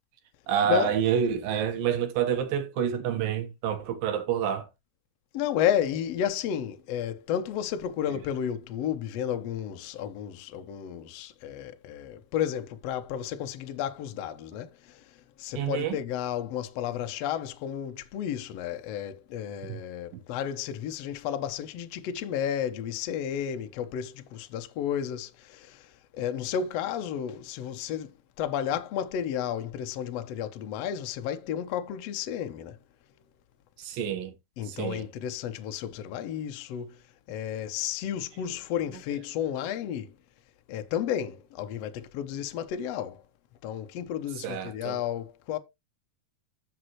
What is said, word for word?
Né? Aí, aí imagino que lá deva ter coisa também, então procurada por lá. Não, é, e, e assim, é, tanto você procurando pelo YouTube, vendo alguns, alguns, alguns, é, é, por exemplo, para você conseguir lidar com os dados, né? Você pode Uhum. pegar algumas palavras-chave como tipo isso, né? É, é, na área de serviço a gente fala bastante de ticket médio, I C M, que é o preço de custo das coisas. É, no seu caso, se você trabalhar com material, impressão de material e tudo mais, você vai ter um cálculo de I C M, né? Sim, Então é sim. interessante você observar isso. É, se os cursos forem feitos online, é, também alguém vai ter que produzir esse material. Então, quem produz esse Certo. material? Qual